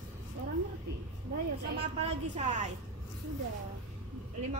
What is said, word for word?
Orang ngerti. Nah, ya, sama apa lagi, Say? Sudah. Lima